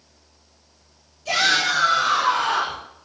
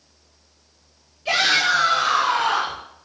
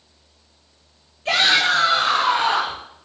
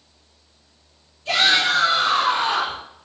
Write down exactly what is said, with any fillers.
Get off!